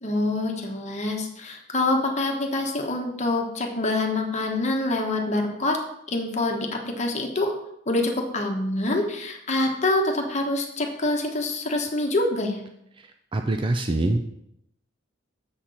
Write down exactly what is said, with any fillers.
Oh, jelas. Kalau pakai aplikasi untuk cek bahan makanan lewat barcode, info di aplikasi itu udah cukup aman atau tetap harus cek ke situs resmi juga ya? Aplikasi